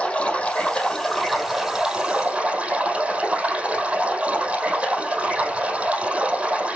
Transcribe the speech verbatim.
(no speech)